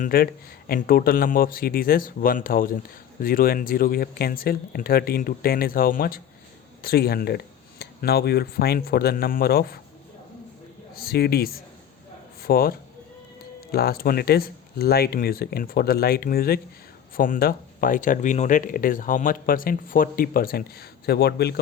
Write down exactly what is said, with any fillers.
Hundred and total number of C Ds is one thousand. zero and zero we have cancelled, and thirty into ten is how much? three hundred. Now we will find for the number of C Ds. For last one it is light music, and for the light music from the pie chart we know that it is how much percent? forty percent. So what will come?